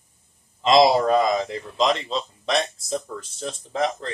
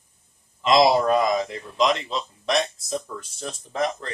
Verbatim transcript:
All right, everybody, welcome back. Supper's just about ready.